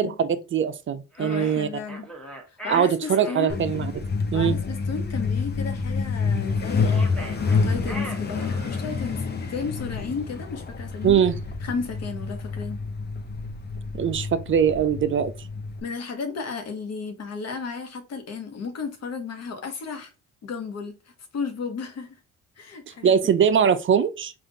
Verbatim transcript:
الحاجات دي أصلًا، آه، يعني أنا على أقعد أتفرّج على سبيستون فيلم عادي. على إمم. سبيستون كان بييجي كده حاجة زي تايتنز كده مش تايتنز زي مصارعين كده مش فاكرة أساميهم، إمم. خمسة كانوا لو فاكراهم. مش فاكراه أوي دلوقتي. من الحاجات بقى اللي معلّقة معايا حتى الآن وممكن أتفرّج معاها وأسرح، جامبل، سبونج بوب لأ الحاجات دي. تصدّقي ما أعرفهمش.